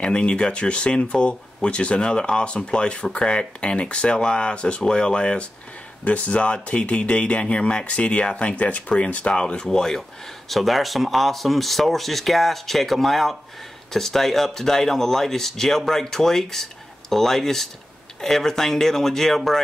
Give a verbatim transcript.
And then you got your Sinful, which is another awesome place for cracked and Excel eyes, as well as this Zod T T D down here in Mac City. I think that's pre-installed as well. So there's some awesome sources, guys. Check them out to stay up to date on the latest jailbreak tweaks, the latest everything dealing with jailbreak.